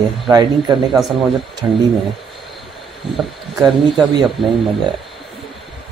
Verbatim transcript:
Riding करने का असल मजा ठंडी में है, बट गर्मी का भी अपना ही मजा है।